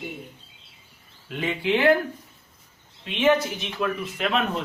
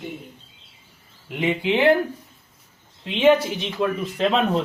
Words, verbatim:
लेकिन pH is equal to seven हो